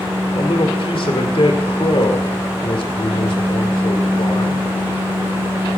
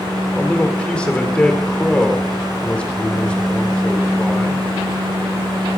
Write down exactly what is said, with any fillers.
A little piece of a dead crow was Bruno's mournful reply.